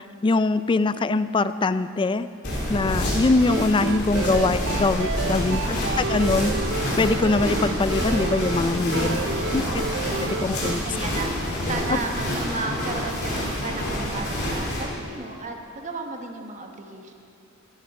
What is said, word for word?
yung pinaka-importante na yun yung unahin kong gawain, gawin, gawin. At ganun, pwede ko naman ipagpalitan, di ba, yung mga hindi. Pwede kong tulis. Sana magkaroon ka ng anak mo at magawa mo din yung mga obligation.